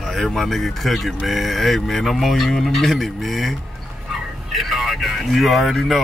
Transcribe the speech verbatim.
I hear my nigga cooking, man. Hey, man, I'm on you in a minute, man. You know I got you. You already know.